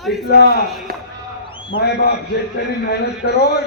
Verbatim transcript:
इथला माय बाप शेतकरी मेहनत करून